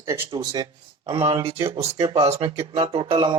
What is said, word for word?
X to से। अब मान लीजिए उसके पास में कितना टोटल अमाउंट